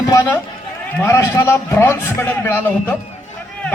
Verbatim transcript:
महाराष्ट्राला bronze medal मिळालं होतं।